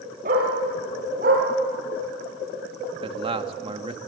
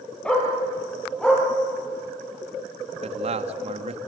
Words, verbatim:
At last my wrist